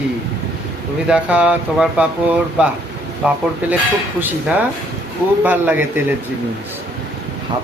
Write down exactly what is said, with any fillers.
তুমি দেখা তোমার পাপড়, বাহ পাপড় পেলে খুব খুশি না? খুব ভাল লাগে তেলের জিনিস।